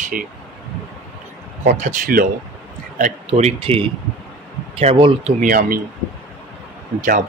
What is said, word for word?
কথা ছিল এক তরিতে কেবল তুমি আমি যাব